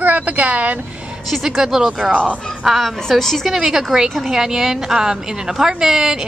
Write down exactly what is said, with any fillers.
her up again. She's a good little girl. Um, so she's gonna make a great companion um, in an apartment.